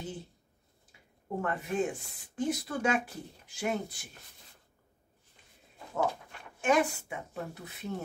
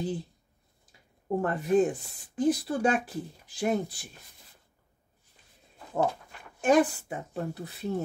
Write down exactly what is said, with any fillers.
uma vez isto daqui, gente. Ó, esta pantufinha